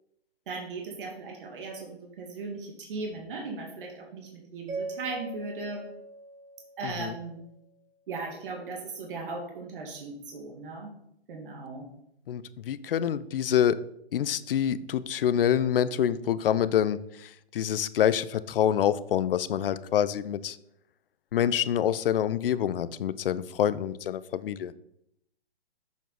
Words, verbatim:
Dann geht es ja vielleicht auch eher so um so persönliche Themen, ne, die man vielleicht auch nicht mit jedem so teilen würde. Mhm. Ähm, ja, ich glaube, das ist so der Hauptunterschied so, ne? Genau. Und wie können diese institutionellen Mentoring-Programme denn dieses gleiche Vertrauen aufbauen, was man halt quasi mit Menschen aus seiner Umgebung hat, mit seinen Freunden und mit seiner Familie?